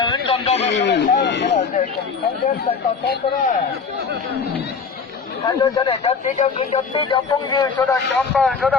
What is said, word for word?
Hãy subscribe cho kênh Ghiền Mì Gõ để không bỏ lỡ những video hấp dẫn.